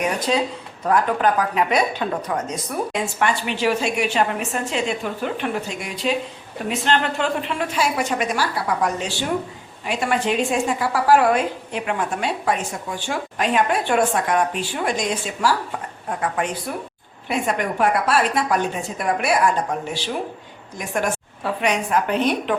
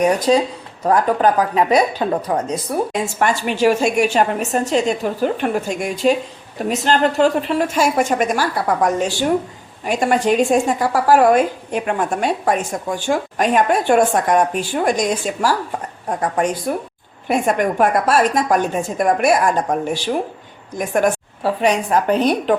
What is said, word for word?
ગયો છે તો આ ટોપરા પાકને આપણે ઠંડો થવા દઈશું. પાંચ મિનિટ જેવું થઈ ગયું છે. આપણું મિશ્રણ છે તે થોડું થોડું ઠંડુ થઈ ગયું છે. તો મિશ્રણ આપણે થોડું થોડું ઠંડુ થાય પછી આપણે તેમાં કાપા પાડી લઈશું. અહીં તમારે જેવી સાઈઝના કાપા પાડવા હોય એ પ્રમાણે તમે પાડી શકો છો. અહીં આપણે ચોરસ આકાર આપીશું એટલે એ શેપમાં કાપા પાડીશું. ફ્રેન્ડ્સ આપણે ઊભા કાપા આવી રીતના પાડી લીધા છે તો આપણે આડા પાડી લઈશું એટલે સરસ. તો ફ્રેન્ડ્સ આપણે અહીં